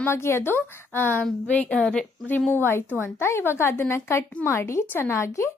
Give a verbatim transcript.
ನಮಗೆ ಅದು ರಿಮೂವ್ ಆಯಿತು ಅಂತ. ಇವಾಗ ಅದನ್ನು ಕಟ್ ಮಾಡಿ ಚೆನ್ನಾಗಿ